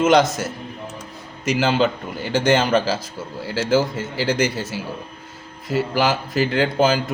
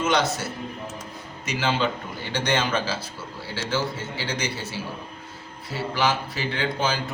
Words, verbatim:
টুল আছে তিন নাম্বার টুল, এটা দিয়ে আমরা কাজ করব, এটা দিয়েও এটা দিয়ে ফেসিং করব। Feed rate point